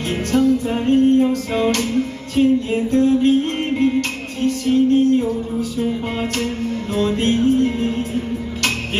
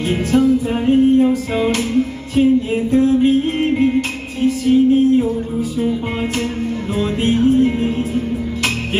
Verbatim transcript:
隐藏在药效里千年的秘密，气息里犹如绣花针落地。